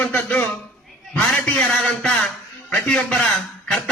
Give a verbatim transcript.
ಭಾರತೀಯರಾದಂತ ಪ್ರತಿಯೊಬ್ಬರ ಕರ್ತವ್ಯ.